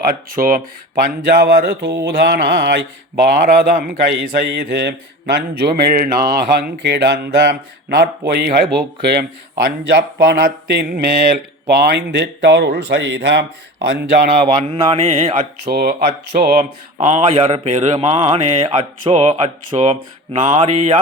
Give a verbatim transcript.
அச்சோ பஞ்சவர் தூதனாய் பாரதம் கை செய்து நஞ்சுமிழ் நாகங்கிடந்த நற்பொய்கை புக்கு அஞ்சப்பனத்தின் மேல் பாய்ந்திட்டருள் செய்த அஞ்சன வண்ணனே அச்சோ அச்சோ ஆயர் பெருமானே அச்சோ அச்சோ நாரிய